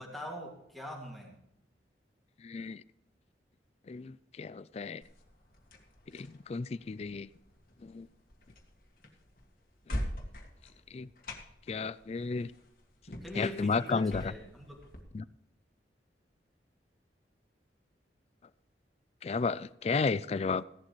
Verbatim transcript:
बताओ क्या हूं मैं। हम्म, ये क्या होता है? ये कौन सी चीज है ये? एक क्या है? चलिए यार दिमाग काम फिजिकल नहीं कर चीज है रहा। हम लोग। क्या बात, क्या है इसका जवाब?